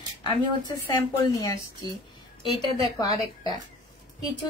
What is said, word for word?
আমি হচ্ছে স্যাম্পল নিয়ে আসছি। এটা দেখো আরেকটা, কিছু